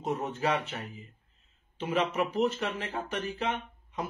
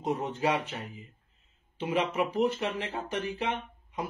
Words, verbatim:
को रोजगार चाहिए। तुम्हारा प्रपोज करने का तरीका हम